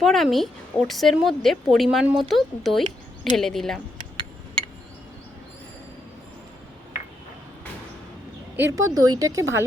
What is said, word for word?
এরপর আমি ওটসের মধ্যে পরিমাণ মতো দই ঢেলে দিলাম। এরপর দইটাকে ভালো